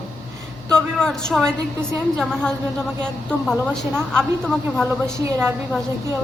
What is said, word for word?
তবে সবাই দেখতেছেন যে আমার হাজবেন্ড আমাকে একদম ভালোবাসে না। আমি তোমাকে ভালোবাসি এর আরবি ভাষা কি